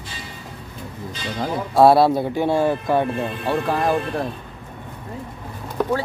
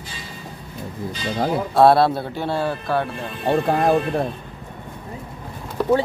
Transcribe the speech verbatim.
आराम से कटियो ना काट दो। और कहाँ और किधर